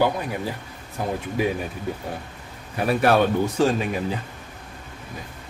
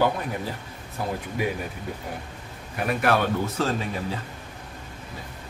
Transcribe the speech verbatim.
bóng anh em nhé. Xong rồi chủ đề này thì được uh, khả năng cao là đố sơn anh em nhé.